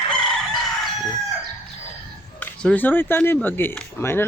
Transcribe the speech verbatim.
Suri-suri tanim bagi mainan